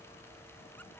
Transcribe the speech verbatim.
(no speech)